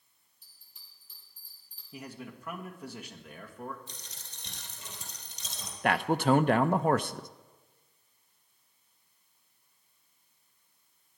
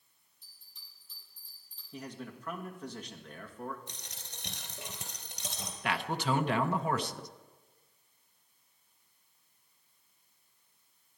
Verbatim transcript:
He has been a prominent physician there for... That will tone down the horses.